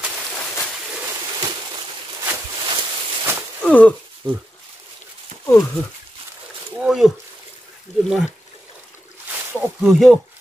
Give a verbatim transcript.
Uh, uh, uh, oh yo, det är med saker jo.